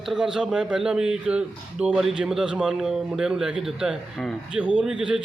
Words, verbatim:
ਪੱਤਰਕਾਰ ਸਾਹਿਬ, ਮੈਂ ਪਹਿਲਾਂ ਵੀ ਇੱਕ ਦੋ ਵਾਰੀ ਜਿਮ ਦਾ ਸਮਾਨ ਮੁੰਡਿਆਂ ਨੂੰ ਲੈ ਕੇ ਦਿੱਤਾ ਹੈ। ਜੇ ਹੋਰ ਵੀ ਕਿਸੇ